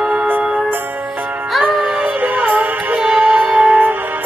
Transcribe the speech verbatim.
I don't care